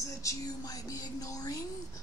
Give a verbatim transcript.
that you might be ignoring.